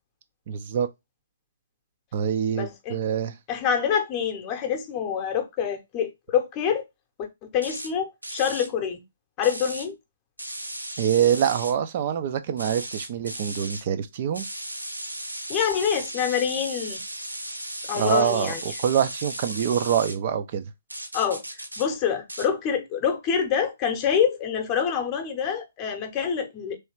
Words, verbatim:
بالظبط. طيب بس إ- آه، احنا عندنا اتنين، واحد اسمه روك كلي... روك كير، والتاني اسمه شارل كوري. عارف دول مين؟ إيه لا، هو اصلا وانا بذاكر ما عرفتش مين الاتنين دول، انت عرفتيهم؟ يعني ناس معماريين عمراني اه، يعني. وكل واحد فيهم كان بيقول رأيه بقى وكده. اه. بص بقى، روك كير... روك كير ده كان شايف ان الفراغ العمراني ده آه، مكان ل...